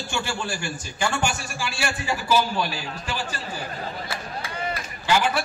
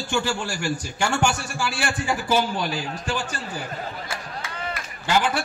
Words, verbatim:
চোটে বলে ফেলছে, কেন পাশে এসে দাঁড়িয়ে আছি যাতে কম বলে, বুঝতে পারছেন তো ব্যাপারটা।